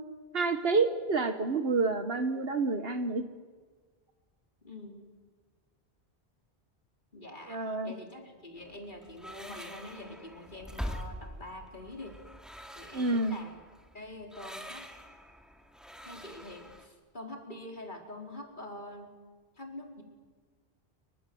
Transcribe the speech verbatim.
Hai ký là cũng vừa bao nhiêu đó người ăn nhỉ? Ừ. Dạ, ờ. vậy thì chắc là chị em nhờ chị mua phần thôi, bây giờ thì chị mua cho em tầm ba ký đi. Chị ừ. làm cái tôm theo chị thì tôm hấp bia hay là tôm hấp uh, hấp nước gì?